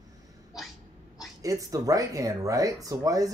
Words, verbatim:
It's the right hand, right? So why is